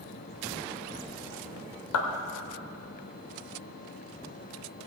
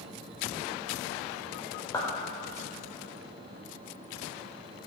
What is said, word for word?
(no speech)